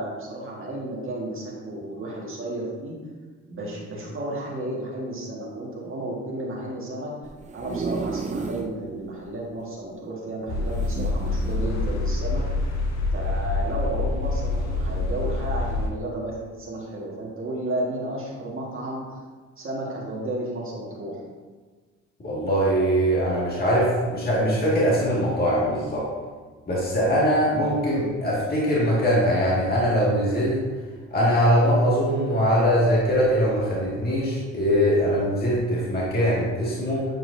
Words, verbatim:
بصراحة أي مكان بسافره الواحد يصيف فيه، بش بشوف أول حاجة إيه؟ محل السمك. وأنت طالما قلت لي محل سمك، أنا بصراحة أسمع دايما إن محلات مرسى مطروح فيها محلات بصراحة مشهورة جدا بالسمك. فلو أروح مرسى مطروح هيبقى أول حاجة عشان نجرب أكلة سمك حلوة. فأنت قول لي بقى مين أشهر مطعم سمك هتوداني في مرسى مطروح؟ والله انا مش عارف، مش ع- مش فاكر اسامي المطاعم بالظبط. بس انا ممكن افتكر مكانها، يعني انا لو نزلت، انا على ما اظن وعلى ذاكرتي لو ما خانتنيش، إيه، انا نزلت في مكان اسمه